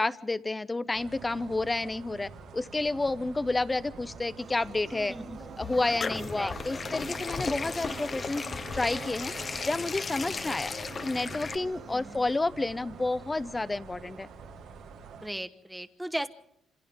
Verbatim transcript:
Task देते हैं, तो वो टाइम पे काम हो रहा है, नहीं हो रहा है, उसके लिए वो उनको बुला-बुला के पूछते हैं कि क्या अपडेट है, हुँ, हुँ। हुआ या नहीं हुआ। तो इस तरीके से मैंने बहुत सारे प्रोफेशंस ट्राई किए हैं, जहाँ मुझे समझ में आया कि नेटवर्किंग और फ़ॉलो अप लेना बहुत ज़्यादा इम्पोर्टेंट है। Great, great. तो जैसे